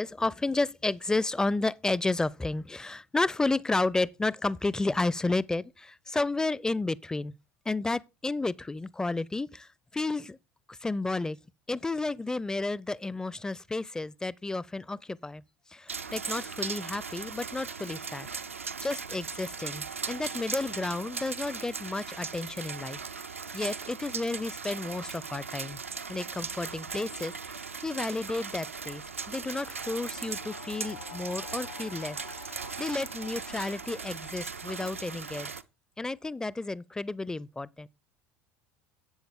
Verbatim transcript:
often just exist on the edges of things, not fully crowded, not completely isolated, somewhere in between. And that in between quality feels symbolic. It is like they mirror the emotional spaces that we often occupy, like not fully happy but not fully sad, just existing. And that middle ground does not get much attention in life, yet it is where we spend most of our time. Like comforting places, they validate that space. They do not force you to feel more or feel less. They let neutrality exist without any guilt. And I think that is incredibly important.